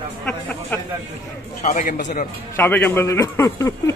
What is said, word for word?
সাবেক অ্যাম্বাসেডর সাবেক অ্যাম্বাসেডর